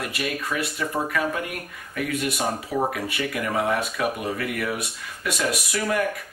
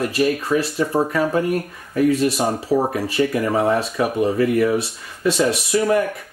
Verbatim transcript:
The J. Christopher Company. I use this on pork and chicken in my last couple of videos. This has sumac,